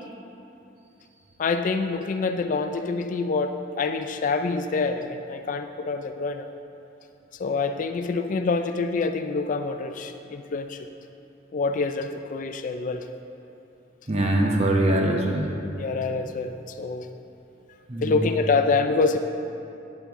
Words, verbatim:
I think looking at the longevity, what I mean, Xavi is there. I mean, I can't put out De Bruyne. So I think if you're looking at longevity, I think Luka Modric influential. What he has done for Croatia as well, Yeah, and for Real as well. yeah, Real as well. So if you're looking at other, because